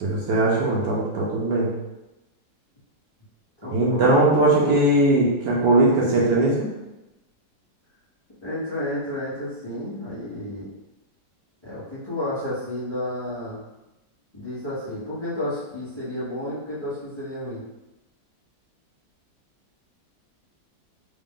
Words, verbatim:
Se você acha, mano, tá, tá tudo bem. Então, pronto. Então, tu acha que, que a política se entra nisso? Entra, entra, entra sim. Aí, é o que tu acha assim da. Diz assim, por que tu acha que seria bom e por que tu acha que seria ruim?